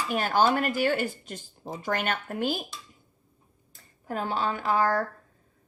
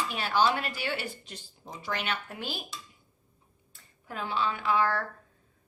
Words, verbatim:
And all I'm going to do is just, we'll drain out the meat, put them on our